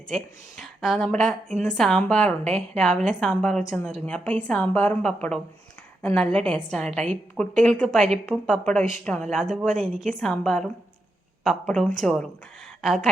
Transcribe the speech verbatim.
നമ്മുടെ ഇന്ന് സാമ്പാറുണ്ടേ, രാവിലെ സാമ്പാർ വെച്ചെന്നറിഞ്ഞു. അപ്പോൾ ഈ സാമ്പാറും പപ്പടവും നല്ല ടേസ്റ്റാണ് കേട്ടോ. ഈ കുട്ടികൾക്ക് പരിപ്പും പപ്പടവും ഇഷ്ടമാണല്ലോ, അതുപോലെ എനിക്ക് സാമ്പാറും പപ്പടവും ചോറും